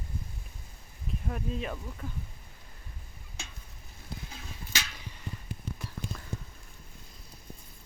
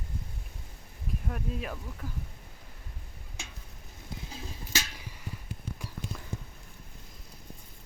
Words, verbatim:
Які гарні яблука.